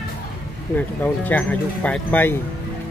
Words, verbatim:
này đầu chaอายุแปดใบ